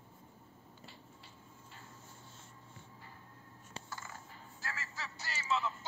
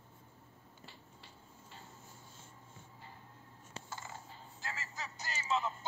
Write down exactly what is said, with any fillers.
Give me fifteen, motherfucker!